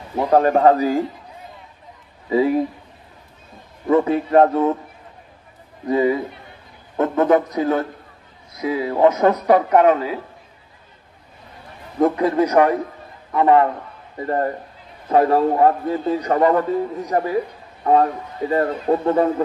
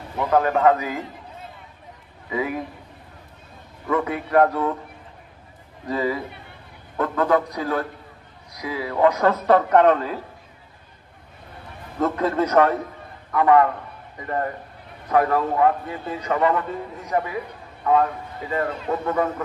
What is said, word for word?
মোতালেব হাজি, এই রফিক রাজুর যে উদ্বোধক ছিল সে অসুস্থতার কারণে দুঃখের বিষয় আমার এটা ছয় নং ওয়ার্ড বিএনপির সভাপতি হিসাবে আমার এটার উদ্বোধন